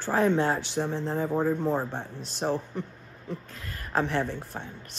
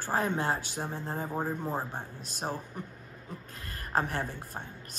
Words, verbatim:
try and match them, and then I've ordered more buttons, so I'm having fun.